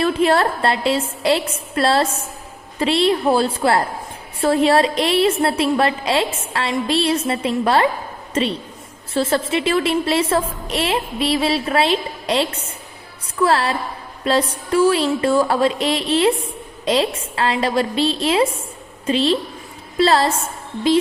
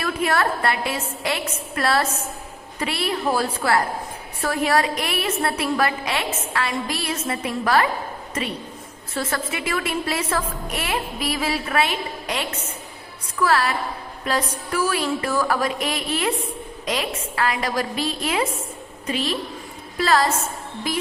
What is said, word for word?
here, that is x plus three whole square. So here a is nothing but x and b is nothing but three. So substitute in place of a, we will write x square plus two into our a is x and our b is three plus b